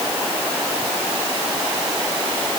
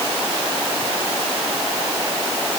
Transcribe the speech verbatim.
(no speech)